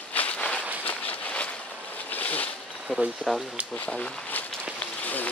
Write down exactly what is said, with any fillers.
rồi trao nó có sai